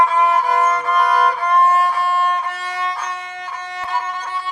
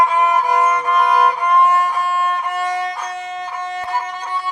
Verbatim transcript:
(no speech)